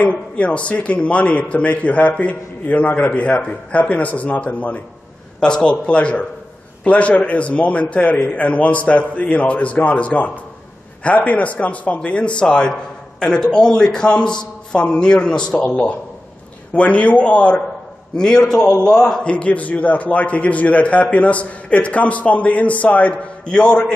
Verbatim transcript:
you know, seeking money to make you happy, you're not going to be happy. Happiness is not in money. That's called pleasure. Pleasure is momentary, and once that, you know, is gone, is gone. Happiness comes from the inside, and it only comes from nearness to Allah. When you are near to Allah, He gives you that light, He gives you that happiness. It comes from the inside. Your